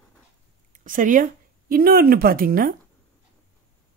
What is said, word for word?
சரியா? இன்னொன்று பார்த்தீங்கன்னா